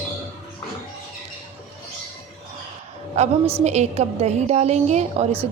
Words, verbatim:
अब हम इसमें एक कप दही डालेंगे और इसे